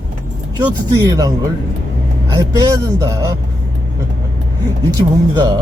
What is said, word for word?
쇼트트랙이라는 걸 아예 빼야 된다 이렇게 봅니다.